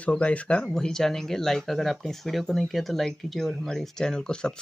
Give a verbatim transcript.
होगा इसका वही जानेंगे। लाइक अगर आपने इस वीडियो को नहीं किया तो लाइक कीजिए और हमारे इस चैनल को सब्सक्राइब